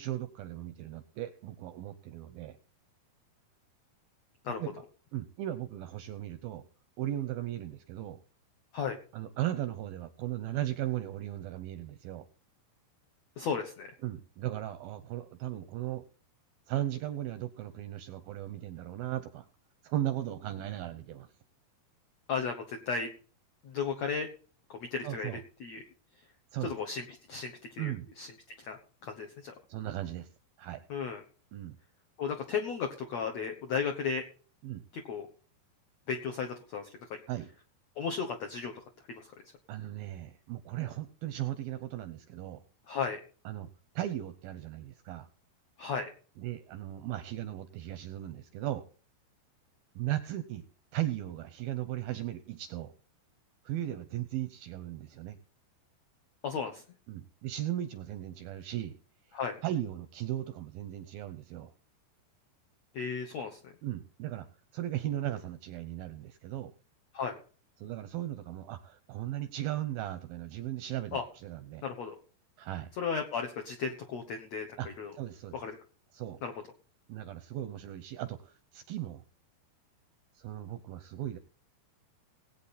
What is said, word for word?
をどっからでも見てるなって僕は思ってるので。なるほど。うん、今僕が星を見ると、オリオン座が見えるんですけど、はい。あの、あなたの方ではこのななじかんごにオリオン座が見えるんですよ。そうですね。うん。だから、あこの、多分このさんじかんごにはどっかの国の人がこれを見てんだろうなとか、そんなことを考えながら見てます。あ、じゃあもう絶対、どこかでこう見てる人がいるっていう、ちょっとこう神秘的、神秘的、うん、神秘的な感じですね、じゃあ。そんな感じです。はい。うん。うん。こうなんか天文学とかで、大学で結構勉強されたってことなんですけど、なんか、はい、面白かった授業とかってありますかね、じゃあ。あのね、もうこれ本当に初歩的なことなんですけど、はい。あの、太陽ってあるじゃないですか。はい。で、あの、まあ、日が昇って日が沈むんですけど、夏に太陽が日が昇り始める位置と、冬では全然位置違うんですよね。あ、そうなんですね。うん。で、沈む位置も全然違うし、はい。太陽の軌道とかも全然違うんですよ。ええ、そうなんですね。うん。だから、それが日の長さの違いになるんですけど、はい。そう、だからそういうのとかも、あ、こんなに違うんだとかいうのを自分で調べたりしてたんで。なるほど。はい。それはやっぱあれですか、自転と公転で、なんかいろいろ分かれてる。そう。なるほど。だからすごい面白いし、あと、月も、その僕はすごい、